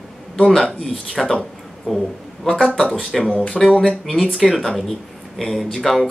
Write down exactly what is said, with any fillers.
どんないい弾き方をこう分かったとしても、それをね身につけるために、えー、時間を